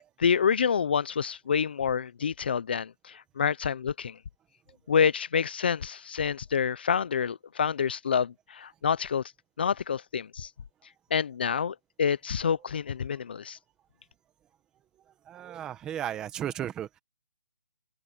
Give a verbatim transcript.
The original ones was way more detailed than maritime looking, which makes sense since their founder founders loved nautical nautical themes. And now it's so clean and minimalist. Ah, yeah, yeah, true, true, true.